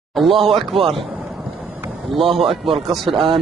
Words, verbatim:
الله أكبر، الله أكبر. القصف الآن